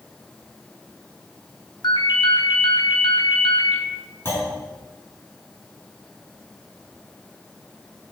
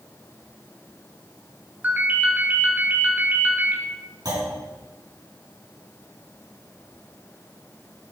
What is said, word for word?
(no speech)